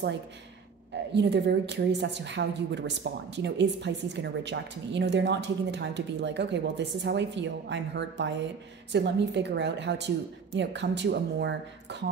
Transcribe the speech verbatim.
like, you know, they're very curious as to how you would respond. You know, is Pisces going to reject me? You know, they're not taking the time to be like, okay, well, this is how I feel. I'm hurt by it. So let me figure out how to, you know, come to a more calm